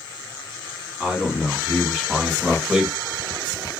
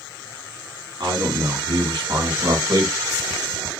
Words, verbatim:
I don't know, he responds roughly.